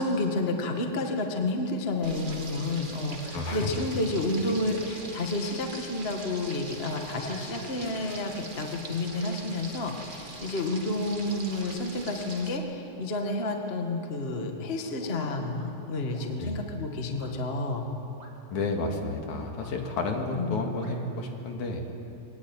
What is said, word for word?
괜찮은데 가기까지가 참 힘들잖아요. 어, 근데 지금도 이제 운동을 다시 시작하신다고 얘기, 아, 다시 시작해야겠다고 고민을 하시면서 이제 운동을 선택하시는 게 이전에 해왔던 그 헬스장을 지금 생각하고 계신 거죠. 네, 맞습니다. 사실 다른 것도 한번 해보고 싶은데